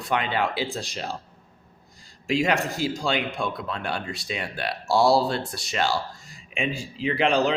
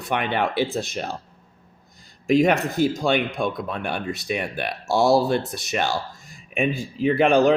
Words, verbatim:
find out it's a shell. But you have to keep playing Pokemon to understand that. All of it's a shell. And you're going to learn